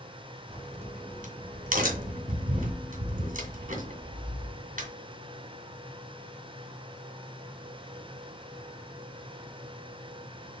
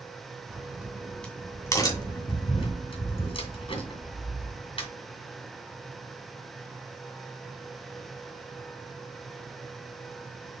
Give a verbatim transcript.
(no speech)